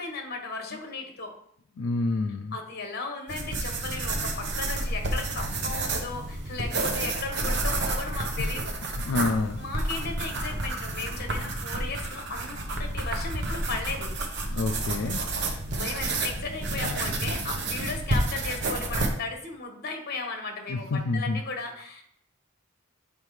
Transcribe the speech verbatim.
అయిందన్నమాట వర్షపు నీటితో. అది ఎలా ఉందంటే చెప్పలేము. ఒక పక్క నుంచి ఎక్కడ కప్ప ఉందో లేకపోతే ఎక్కడ గుట్ట ఉందో కూడా మాకు తెలియదు. మాకేంటంటే ఎక్సైట్మెంట్, మేము చదివిన ఫోర్ ఇయర్స్ అంతటి వర్షం ఎప్పుడు పడలేదు. మేము ఎంత ఎక్సైట్ అయిపోయాము అంటే ఆ వీడియోస్ క్యాప్చర్ చేసుకొని మనం తడిసి ముద్ద అయిపోయాం అనమాట. మేము బట్టలన్నీ కూడా